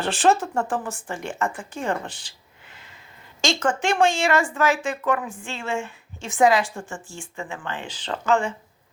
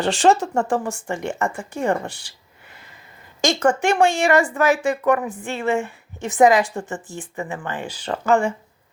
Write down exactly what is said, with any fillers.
Що тут на тому столі? А такі гроші. І коти мої раз-два, і той корм з'їли, і все решту тут їсти немає що. Але